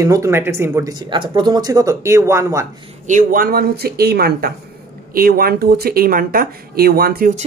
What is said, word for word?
নতুন matrix input দিচ্ছি। আচ্ছা প্রথম হচ্ছে কত এ ওয়ান ওয়ান, এ ওয়ান ওয়ান হচ্ছে এই মানটা, এ ওয়ান টু হচ্ছে এই মানটা, এ ওয়ান থ্রি হচ্ছে